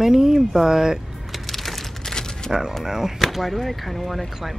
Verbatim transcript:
many, but I don't know. Why do I kind of want to climb